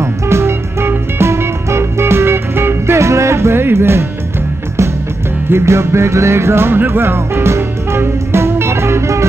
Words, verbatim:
Big leg, baby, keep your big legs on the ground.